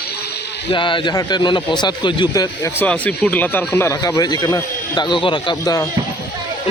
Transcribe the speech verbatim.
जहाँ टे नोना प्रसाद को जुते एक सौ अस्सी फुट लतार खुना रकाब हेज दाग को रकाब दा